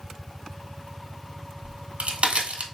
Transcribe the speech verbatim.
(no speech)